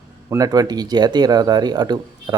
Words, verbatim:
ఉన్నటువంటి ఈ జాతీయ రహదారి అటు